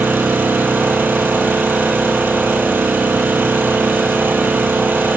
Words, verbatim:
(no speech)